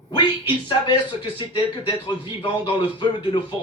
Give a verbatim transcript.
Oui, il savait ce que c'était que d'être vivant dans le feu d'une forêt.